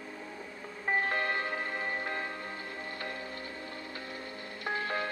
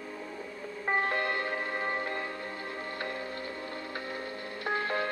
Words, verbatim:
(no speech)